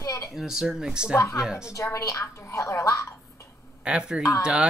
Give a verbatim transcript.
In a certain extent, what happened yes. to Germany after Hitler left? After he um, died?